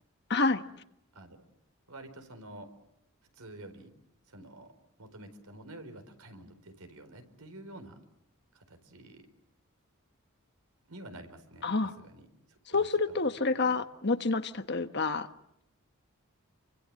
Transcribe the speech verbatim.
はい。あの割とその普通よりその求めてたものよりは高いもの出てるよねっていうような形にはなりますね、さすああ、がに、そそうすると、どうしても。それが後々例えば